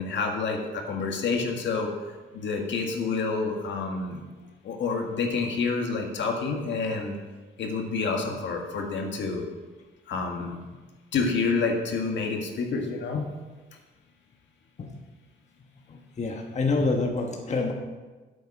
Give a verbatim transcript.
and have like a conversation, so the kids will um, or, or they can hear us like talking, and it would be awesome for for them to um, to hear like two native speakers, you know. Yeah, I know that, that what that